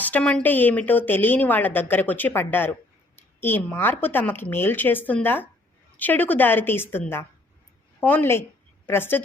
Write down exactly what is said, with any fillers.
కష్టం అంటే ఏమిటో తెలియని వాళ్ళ దగ్గరకొచ్చి పడ్డారు. ఈ మార్పు తమకి మేలు చేస్తుందా, చెడుకు దారి తీస్తుందా? ఓన్లే ప్రస్తుతం